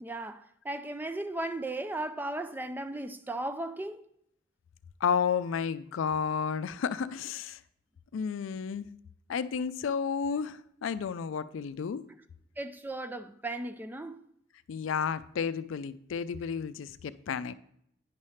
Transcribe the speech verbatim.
Yeah, like imagine one day our powers randomly stop working. Oh my god. Hmm. I think so. I don't know what we'll do. It's sort of panic, you know. Yeah, terribly, terribly. We'll just get panic.